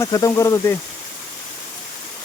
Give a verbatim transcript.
खतम करत होते.